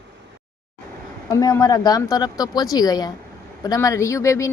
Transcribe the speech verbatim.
અમે અમારા ગામ તરફ તો પહોંચી ગયા, પણ અમારા રિયુ બેબીને